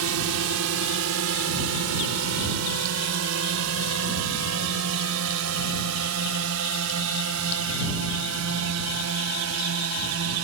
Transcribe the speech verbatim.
(no speech)